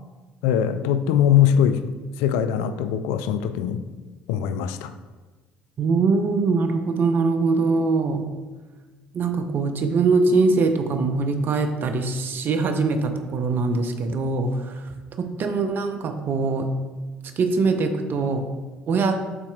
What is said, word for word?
えー、とっても面白い世界だなと僕はその時に思いました。うーん、なるほど、なるほど。なんかこう自分の人生とかも振り返ったりし始めたところなんですけど、とってもなんかこう突き詰めていくと親